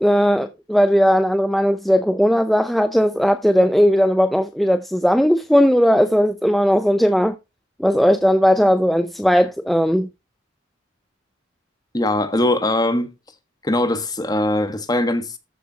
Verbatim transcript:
äh, weil du ja eine andere Meinung zu der Corona-Sache hattest. Habt ihr denn irgendwie dann überhaupt noch wieder zusammengefunden oder ist das jetzt immer noch so ein Thema, was euch dann weiter so entzweit? Ähm, Ja, also ähm, genau, das, äh, das war ja ein ganz